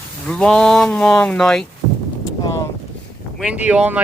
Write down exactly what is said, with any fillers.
long, long night. Um, windy all night.